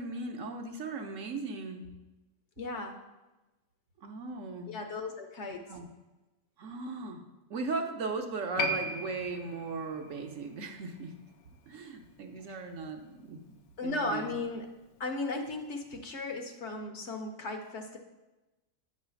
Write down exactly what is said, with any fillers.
I mean, oh, these are amazing. Yeah. Oh. Yeah, those are kites. Oh. We have those, but are like way more basic. Like these are not No, I amazing. mean, I mean, I think this picture is from some kite festival